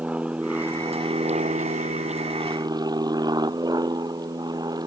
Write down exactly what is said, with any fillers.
(no speech)